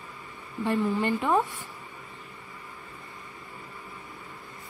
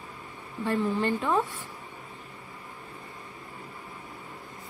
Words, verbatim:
by movement of